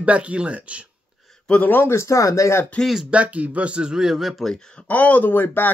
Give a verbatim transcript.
Becky Lynch. For the longest time, they have teased Becky versus Rhea Ripley all the way back